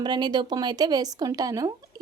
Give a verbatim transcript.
సాంబ్రాణి ధూపం అయితే వేసుకుంటాను.